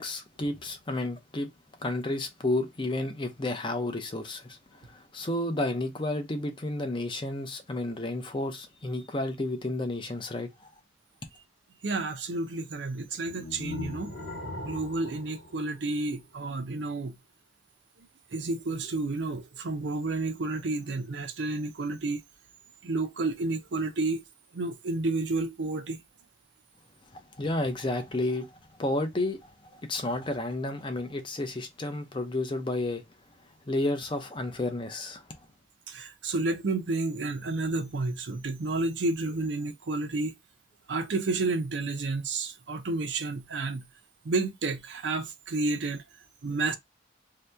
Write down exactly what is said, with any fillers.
keeps I mean keep countries poor even if they have resources. So the inequality between the nations, I mean reinforce inequality within the nations, right? Yeah, absolutely correct. It's like a chain, you know. Global inequality, or you know, is equals to, you know, from global inequality, then national inequality, local inequality, you know, individual poverty. Yeah, exactly. Poverty, it's not a random, I mean, it's a system produced by a layers of unfairness. So let me bring an, another point. So technology driven inequality, artificial intelligence, automation, and big tech have created massive